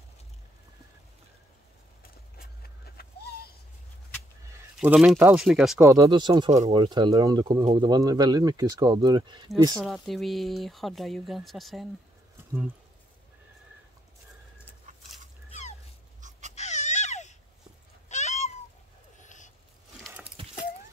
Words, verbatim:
Och de är inte alls lika skadade som förra året heller, om du kommer ihåg. Det var väldigt mycket skador. Jag tror att vi hade ju ganska sen. Mm.